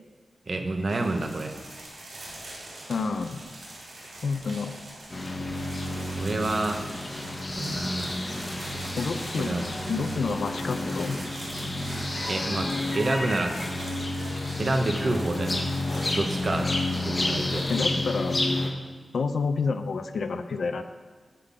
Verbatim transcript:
えもう悩むんだこれ。ああ本当のこれはどっちならどっちのがマシかってこと。えまあ選ぶなら選んで食う方だよね。どっちかだったらそもそもピザの方が好きだからピザ選んで。